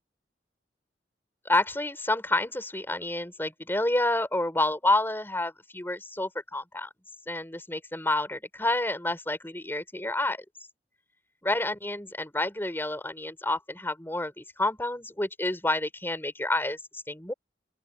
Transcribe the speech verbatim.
Actually, some kinds of sweet onions, like Vidalia or Walla Walla, have fewer sulfur compounds, and this makes them milder to cut and less likely to irritate your eyes. Red onions and regular yellow onions often have more of these compounds, which is why they can make your eyes sting more.